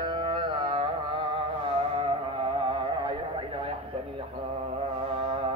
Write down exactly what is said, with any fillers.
إلى أحسن الحال.